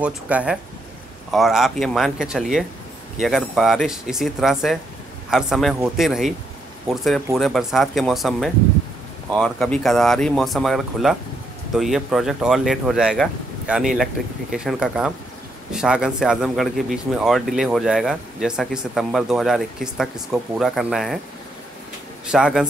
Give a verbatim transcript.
हो चुका है और आप ये मान के चलिए कि अगर बारिश इसी तरह से हर समय होती रही पूरे पूरे बरसात के मौसम में और कभी कदार ही मौसम अगर खुला तो ये प्रोजेक्ट और लेट हो जाएगा, यानी इलेक्ट्रिफिकेशन का काम शाहगंज से आजमगढ़ के बीच में और डिले हो जाएगा, जैसा कि सितंबर दो हज़ार इक्कीस तक इसको पूरा करना है। शाहगंज